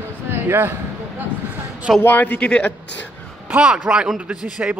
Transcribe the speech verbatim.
Yeah. So why have you give it a t park right under the disabled